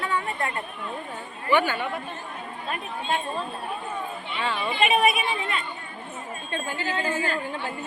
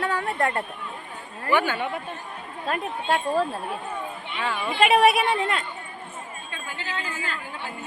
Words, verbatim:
ನಾನು ದೊಡ್ಡಕ್ಕ ಓದ್ ನಾನು ಬತ್ತ ಗಂಟೆ ಕಾಕ ಓದ್ ನನಗೆ ಹಾಂ ಈ ಕಡೆ ಹೋಗ್ಯಾನ ನೀನು ಈ ಕಡೆ ಬಂದಿಲ್ಲ